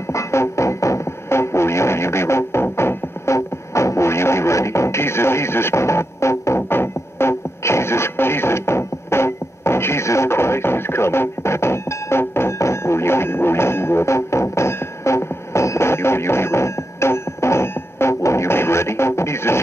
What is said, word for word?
Will you, will you be ready? Will you be ready? Jesus, Jesus. Jesus, Jesus. Jesus Christ is coming. Will you be, will you be ready? Will you, will you be ready? Will you be ready? Jesus.